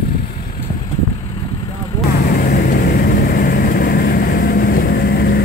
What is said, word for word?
(no speech)